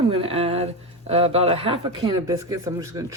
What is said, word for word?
I'm going to add uh, about a half a can of biscuits. I'm just going to